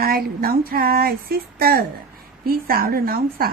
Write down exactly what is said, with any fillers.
ชายหรือน้องชาย sister พี่สาวหรือน้องสา